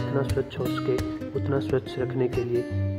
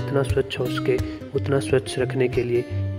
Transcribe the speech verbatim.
जितना स्वच्छ हो सके उतना स्वच्छ रखने के लिए